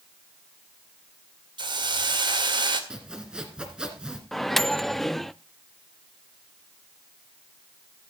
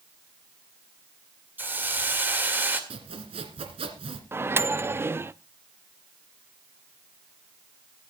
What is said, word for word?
(no speech)